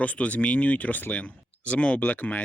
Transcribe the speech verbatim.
просто змінюють рослину. Замовив Black Magic.